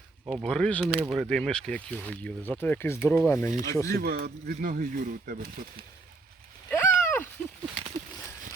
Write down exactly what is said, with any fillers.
Обгрижений, обгрижений, мишки як його їли. Зато якийсь здоровенний, нічого. А зліва від ноги Юри у тебе що тут?